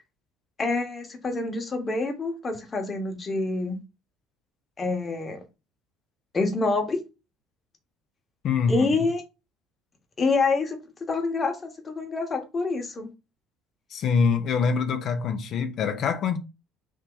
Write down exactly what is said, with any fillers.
Eh, se fazendo de soberbo, fa se fazendo de, eh, esnobe Uhum. e e aí se se torna engraçado se tornou engraçado por isso. Sim, eu lembro do Caco Antibes. Era Caco?